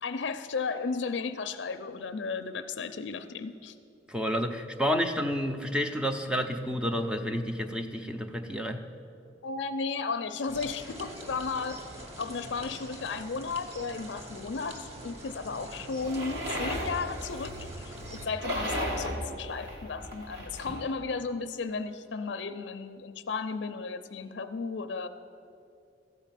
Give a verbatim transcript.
ein Hefte in Südamerika schreibe oder eine, eine Webseite, je nachdem. Voll, also Spanisch, dann verstehst du das relativ gut, oder wenn ich dich jetzt richtig interpretiere? Äh, nee, auch nicht. Also ich war mal auf einer Spanischschule für einen Monat oder im ersten Monat, liegt es aber auch schon zehn Jahre zurück. Und seitdem habe ich es auch so ein bisschen schleifen lassen. Es kommt immer wieder so ein bisschen, wenn ich dann mal eben in, in Spanien bin oder jetzt wie in Peru oder